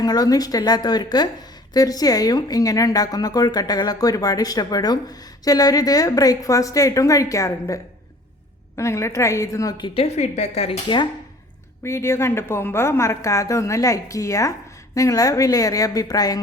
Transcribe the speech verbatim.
ഞങ്ങളൊന്നും ഇഷ്ടമില്ലാത്തവർക്ക് തീർച്ചയായും ഇങ്ങനെ ഉണ്ടാക്കുന്ന കൊഴുക്കട്ടകളൊക്കെ ഒരുപാട് ഇഷ്ടപ്പെടും. ചിലരിത് ബ്രേക്ക്ഫാസ്റ്റ് ആയിട്ടും കഴിക്കാറുണ്ട്. അപ്പോൾ നിങ്ങൾ ട്രൈ ചെയ്ത് നോക്കിയിട്ട് ഫീഡ്ബാക്ക് അറിയിക്കുക. വീഡിയോ കണ്ടു പോകുമ്പോൾ മറക്കാതെ ഒന്ന് ലൈക്ക് ചെയ്യുക. നിങ്ങളെ വിലയേറിയ അഭിപ്രായങ്ങൾ